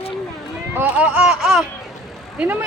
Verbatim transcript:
Oh, oh, oh, oh. Tingnan mo